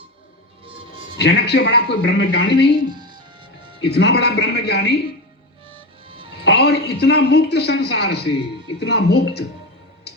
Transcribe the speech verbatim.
जनक से बड़ा कोई ब्रह्मज्ञानी नहीं, इतना बड़ा ब्रह्मज्ञानी और इतना मुक्त संसार से, इतना मुक्त